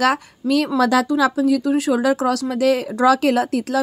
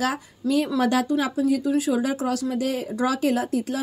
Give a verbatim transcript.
मी मधातून आपण जिथून शोल्डर क्रॉसमध्ये ड्रॉ केलं तिथलं